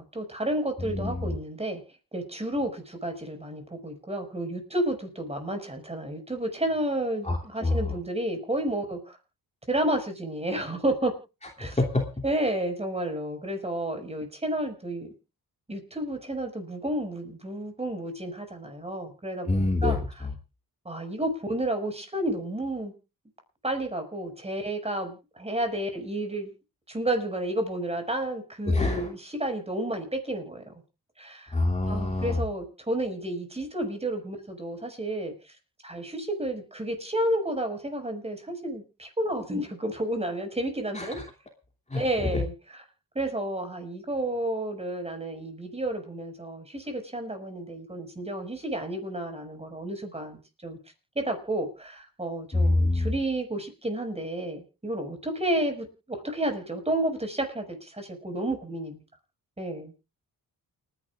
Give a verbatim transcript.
또 다른 것들도 하고 음. 있는데 이제 주로 그 두 가지를 많이 보고 있고요. 그리고 유튜브도 또 만만치 않잖아요. 유튜브 채널 아 하시는 그쵸. 분들이 거의 뭐 드라마 수준이에요. 예 정말로. 그래서 요 채널도 유 유튜브 채널도 무궁무 무궁무진하잖아요. 그러다 음 네 보니까 그쵸. 아 이거 보느라고 시간이 너무 빨리 가고 제가 해야 될 일을 중간중간에 이거 보느라 다른 그 시간이 너무 많이 뺏기는 거예요. 아 아. 그래서 저는 이제 이 디지털 미디어를 보면서도 사실 잘 휴식을 그게 취하는 거라고 생각하는데 사실 피곤하거든요 그거 보고 나면. 재밌긴 한데. 네. 예. 그래서 '아 이거를 나는 이 미디어를 보면서 휴식을 취한다고 했는데 이거는 진정한 휴식이 아니구나.'라는 걸 어느 순간 이제 좀 깨닫고 어 좀 음. 줄이고 싶긴 한데 이걸 어떻게 부 어떻게 해야 될지 어떤 거부터 시작해야 될지 사실 고 너무 고민입니다. 예.